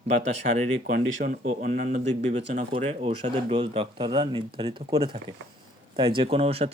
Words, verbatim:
বা তার শারীরিক কন্ডিশন ও অন্যান্য দিক বিবেচনা করে ঔষধের ডোজ ডক্টররা নির্ধারিত করে থাকে। তাই যে কোনো ঔষধ